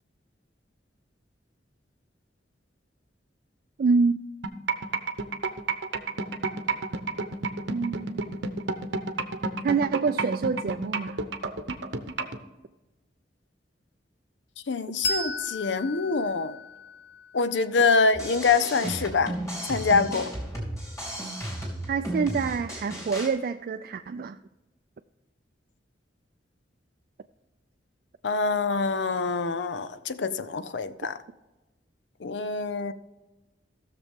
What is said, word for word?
Ừm.参加过选秀节目吗？选秀节目，我觉得应该算是吧，参加过。他现在还活跃在歌坛吗？嗯，这个怎么回答？嗯，